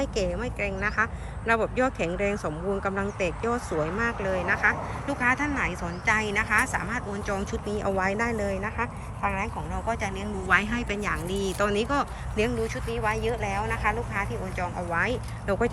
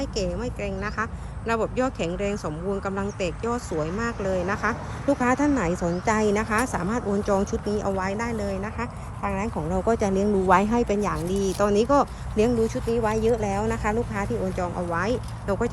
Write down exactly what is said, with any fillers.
ไม่เก๋ไม่เกรงนะคะระบบยอดแข็งแรงสมบูรณ์กำลังแตกยอดสวยมากเลยนะคะลูกค้าท่านไหนสนใจนะคะสามารถโอนจองชุดนี้เอาไว้ได้เลยนะคะทางร้านของเราก็จะเลี้ยงดูไว้ให้เป็นอย่างดีตอนนี้ก็เลี้ยงดูชุดนี้ไว้เยอะแล้วนะคะลูกค้าที่โอนจองเอาไว้เราก็